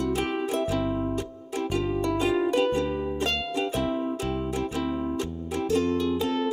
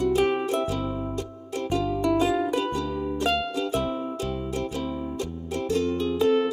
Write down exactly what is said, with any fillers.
(no speech)